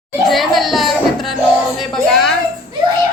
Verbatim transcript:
जय मल्हार मित्रांनो, हे बघा